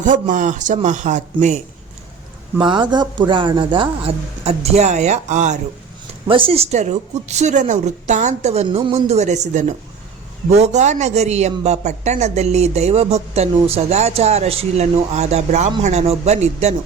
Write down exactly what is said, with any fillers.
ಮಾಘ ಮಾಸ ಮಹಾತ್ಮೆ. ಮಾಘ ಪುರಾಣದ ಅಧ್ಯಾಯ ಆರು. ವಸಿಷ್ಠರು ಕುತ್ಸುರನ ವೃತ್ತಾಂತವನ್ನು ಮುಂದುವರೆಸಿದನು. ಭೋಗಾನಗರಿ ಎಂಬ ಪಟ್ಟಣದಲ್ಲಿ ದೈವಭಕ್ತನೂ ಸದಾಚಾರಶೀಲನೂ ಆದ ಬ್ರಾಹ್ಮಣನೊಬ್ಬನಿದ್ದನು.